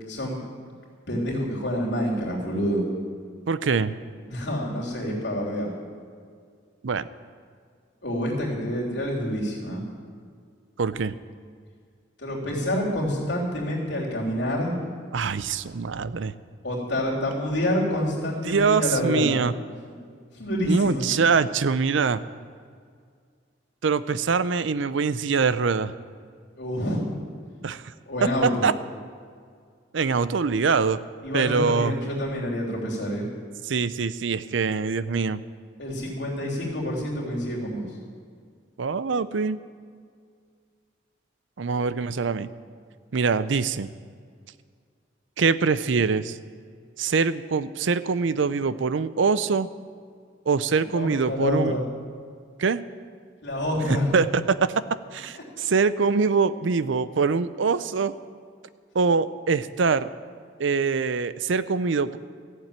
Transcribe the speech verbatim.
Son pendejos que juegan al Minecraft, boludo. ¿Por qué? No, no sé, es para ver. Bueno. Uh, esta que te voy a tirar es durísima. ¿Por qué? Tropezar constantemente al caminar. Ay, su madre. O tartamudear constantemente. Dios mío. Durísimo. Muchacho, mira. Tropezarme y me voy en silla de ruedas. Uh. O en auto. En auto obligado. Igual pero. Yo también, yo también haría tropezar, eh. Sí, sí, sí, es que, Dios mío. El cincuenta y cinco por ciento coincide con vos. Papi. Vamos a ver qué me sale a mí. Mira, dice: ¿qué prefieres? ¿Ser, ser comido vivo por un oso o ser comido por un... ¿Qué? La otra. ¿Ser comido vivo por un oso o estar... Eh, ser comido